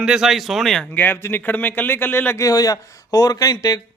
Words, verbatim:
ਦੇ ਸਾਈ ਸੋਹਣੇ ਆ, ਗੈਪ 'ਚ ਨਿਖੜਵੇਂ ਕੱਲੇ ਕੱਲੇ ਲੱਗੇ ਹੋਏ ਆ। ਹੋਰ ਘੰਟੇ